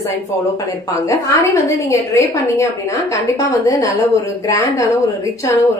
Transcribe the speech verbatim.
Design follow பண்ணிருப்பாங்க. Sorry வந்து நீங்க ட்ரே பண்ணீங்க அப்படின்னா கண்டிப்பா வந்து நல்ல ஒரு கிராண்டான ஒரு ரிச்சான ஒரு